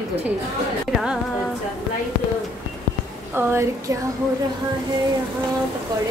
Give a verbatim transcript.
और क्या हो रहा है यहाँ? पकौड़े